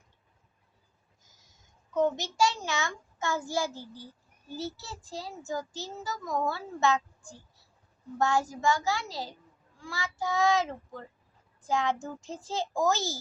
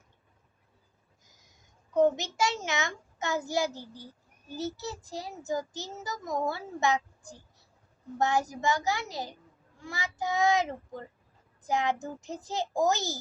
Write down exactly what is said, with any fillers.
কবিতার নাম কাজলা দিদি, লিখেছেন যতীন্দ্রমোহন বাগচি। বাঁশবাগানের মাথার উপর চাঁদ উঠেছে ওই